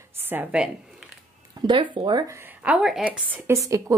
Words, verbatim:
seven. Therefore, our x is equal